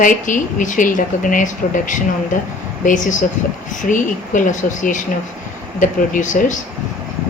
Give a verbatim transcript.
society which will recognize production on the basis of free equal association of the producers.